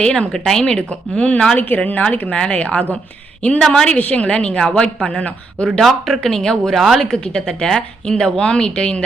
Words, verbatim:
நமக்கு டைம் எடுக்கும், மூணு நாளைக்கு ரெண்டு நாளைக்கு மேலே ஆகும். இந்த மாதிரி விஷயங்களை நீங்கள் அவாய்ட் பண்ணணும். ஒரு டாக்டருக்கு நீங்கள் ஒரு ஆளுக்கு கிட்டத்தட்ட இந்த வாமிட்டு இந்த